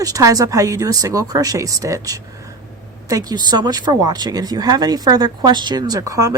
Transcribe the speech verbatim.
Which ties up how you do a single crochet stitch. Thank you so much for watching, and if you have any further questions or comments,